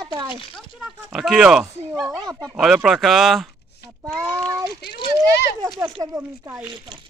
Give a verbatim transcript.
Aqui, ó. Olha pra cá. Papai. Meu Deus, que eu vou me cair, pai.